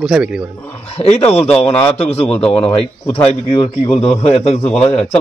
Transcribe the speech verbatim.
কোথায় বিক্রি করেন? এইটা বলতে হবে না, এত কিছু বলতে হবে না ভাই, কোথায় বিক্রি করে কি বলতে হবে, এত কিছু বলা যায়?